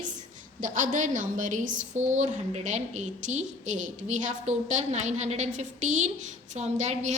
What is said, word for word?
The other number is four hundred eighty-eight. We have total nine hundred fifteen. From that we have